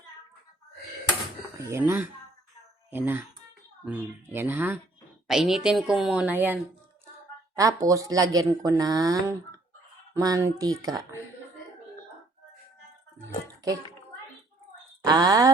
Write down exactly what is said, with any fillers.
Ayan na. Ayan na. Hmm, yan na ha. Painitin ko muna yan. Tapos, lagyan ko ng mantika. Okay. At